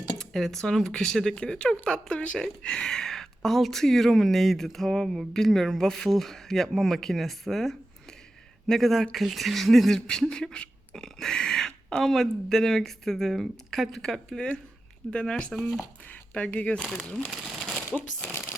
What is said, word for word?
Evet, sonra bu köşedeki çok tatlı bir şey. altı euro mu neydi, tamam mı? Bilmiyorum, waffle yapma makinesi. Ne kadar kaliteli nedir bilmiyorum. Ama denemek istedim. Kalpli kalpli denersem belki gösteririm. Ups.